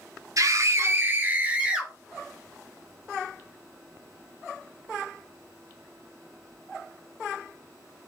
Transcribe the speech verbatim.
(no speech)